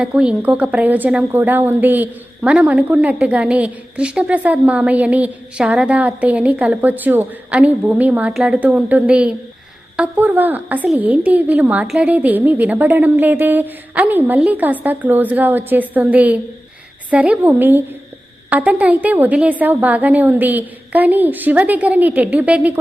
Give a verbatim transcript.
మనకు ఇంకొక ప్రయోజనం కూడా ఉంది. మనం అనుకున్నట్టుగానే కృష్ణప్రసాద్ మామయ్యని శారదా అత్తయ్యని కలపొచ్చు అని భూమి మాట్లాడుతూ ఉంటుంది. అపూర్వ అసలు ఏంటి వీళ్ళు మాట్లాడేది ఏమీ వినబడడం లేదే అని మళ్ళీ కాస్త క్లోజ్గా వచ్చేస్తుంది. సరే భూమి, అతన్ని అయితే వదిలేసావు బాగానే ఉంది, కానీ శివ దగ్గర నీ టెడ్డీ బేర్ని